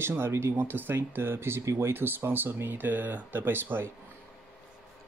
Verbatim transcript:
I really want to thank the P C B Way to sponsor me the, the bass plate.